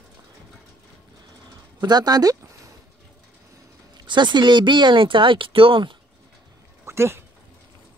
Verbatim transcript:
Vous entendez? Ça, c'est les billes à l'intérieur qui tournent. Écoutez.